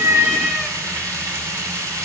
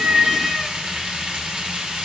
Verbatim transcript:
(no speech)